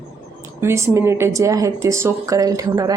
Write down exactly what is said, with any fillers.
वीस मिनिटे जे आहेत ते सोक करायला ठेवणार आहे.